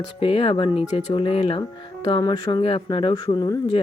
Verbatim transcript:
পেয়ে আবার নিচে চলে এলাম। তো আমার সঙ্গে আপনারাও শুনুন যে